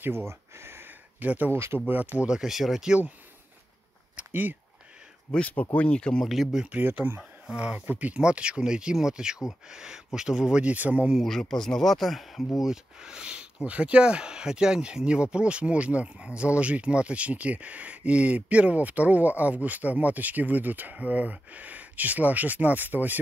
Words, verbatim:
его для того, чтобы отводок осиротел. И вы спокойненько могли бы при этом а, купить маточку, найти маточку. Потому что выводить самому уже поздновато будет. Вот, хотя, хотя не вопрос, можно заложить маточники и первого-второго августа. Маточки выйдут э, числа шестнадцатого-семнадцатого.